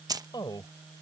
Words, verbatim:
Oh.